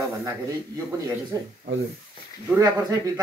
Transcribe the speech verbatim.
भन्दाखेरि यो पनि हेर्नुहोस् है हजुर दुर्गापुर चाहिँ